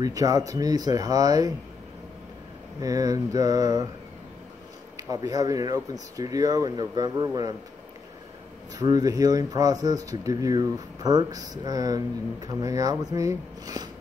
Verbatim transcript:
reach out to me, say hi, and uh, I'll be having an open studio in November when I'm through the healing process to give you perks, and you can come hang out with me.